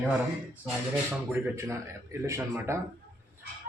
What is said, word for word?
శనివారం సో ఆంజనేయ స్వామి గుడికి వచ్చిన వెళ్ళొచ్చు అనమాట.